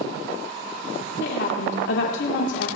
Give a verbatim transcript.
We had about two months after